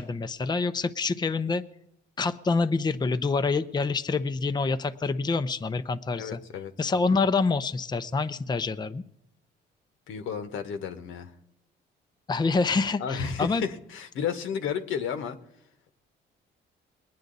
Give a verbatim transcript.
mesela, yoksa küçük evinde katlanabilir böyle duvara yerleştirebildiğin o yatakları biliyor musun, Amerikan tarzı? Evet, evet. Mesela onlardan mı olsun istersin? Hangisini tercih ederdin? Büyük olanı tercih ederdim ya. Abi Abi, ama biraz şimdi garip geliyor ama